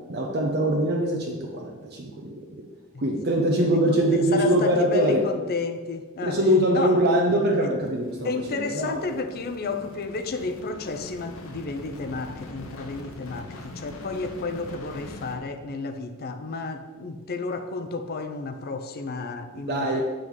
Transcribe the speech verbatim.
Da ottantadue mila mesi a centoquarantacinque mila. Quindi trentacinque per cento di saranno stati belli contenti. Ah, sono dovuto andare no, urlando perché non capivo questo. È interessante facendo. Perché io mi occupo invece dei processi di vendita e marketing, vendita e marketing, cioè poi è quello che vorrei fare nella vita, ma te lo racconto poi in una prossima. In Dai.